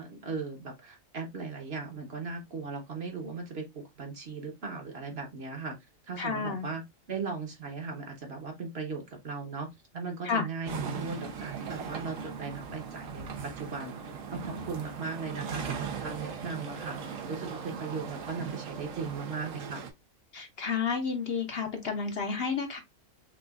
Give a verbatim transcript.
เออ แบบแอปหลาย ๆ อย่างมันก็น่ากลัว เราก็ไม่รู้ว่ามันจะไปผูกกับบัญชีหรือเปล่า หรืออะไรแบบเนี้ยค่ะ ถ้าคสมมุติแบบ่ะ ว่าได้ลองใช้อะค่ะ มันอาจจะแบบว่าเป็นประโยชน์กับเราเนาะ แล้วมันก็คจะ่ะ ง่ายเนาะ ด้วยกับการที่แบบว่าเราจดรายรับรายจ่ายในปัจจุบัน ต้องขอบคุณมาก ๆ เลยนะคะ สำหรับคำแนะนำอะค่ะ รู้สึกว่าเป็นประโยชน์ แล้วก็นำไปใช้ได้จริงมาก ๆ เลยค่ะ ค่ะ ยินดีค่ะ เป็นกำลังใจให้นะคะ